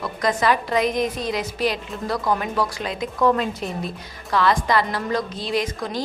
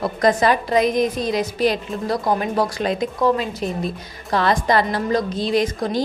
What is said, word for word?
ఒక్కసారి ట్రై చేసి ఈ రెసిపీ ఎట్లుందో కామెంట్ బాక్స్లో అయితే కామెంట్ చేయండి. కాస్త అన్నంలో గీ వేసుకొని